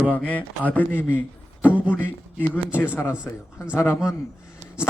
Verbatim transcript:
왕의 아드님이 두 분이 이 근처에 살았어요. 한 사람은